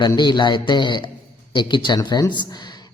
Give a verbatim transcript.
రండి, ఇలా అయితే ఎక్కించాను ఫ్రెండ్స్.